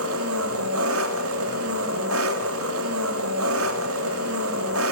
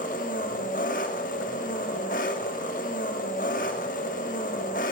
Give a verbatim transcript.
(no speech)